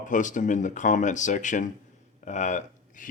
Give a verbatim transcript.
I'll post them in the comment section. Uh,